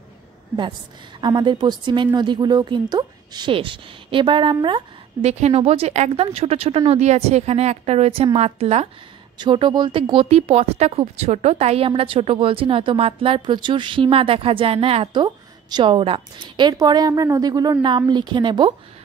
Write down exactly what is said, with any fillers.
ব্যাস আমাদের পশ্চিমের নদীগুলোও কিন্তু শেষ। এবার আমরা দেখে নেব যে একদম ছোট ছোট নদী আছে। এখানে একটা রয়েছে মাতলা, ছোট বলতে গতি পথটা খুব ছোট তাই আমরা ছোট বলছি, নয়তো মাতলার প্রচুর সীমা দেখা যায় না, এত চওড়া। এরপরে আমরা নদীগুলোর নাম লিখে নেব।